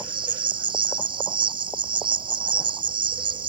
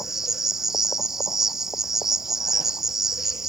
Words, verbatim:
(no speech)